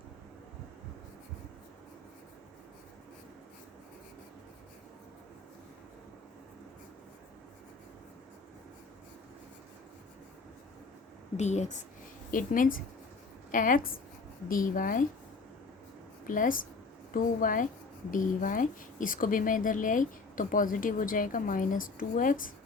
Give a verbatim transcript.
dx. It means x dy plus two Y D Y, इसको भी मैं इधर ले आई तो पॉजिटिव हो जाएगा माइनस टू एक्स